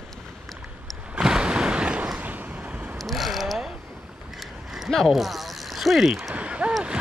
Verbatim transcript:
You good? No. Oh. Sweetie.